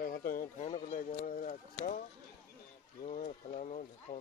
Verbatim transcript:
यहाँ तो ठहन को ले जाए अच्छा फलाना